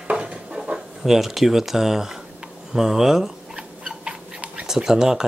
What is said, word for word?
להרכיב את המעבר. קצת ענק,